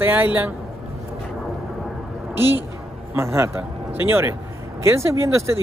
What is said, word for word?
Staten Island y Manhattan. Señores, quédense viendo este